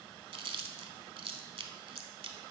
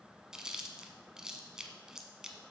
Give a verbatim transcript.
(no speech)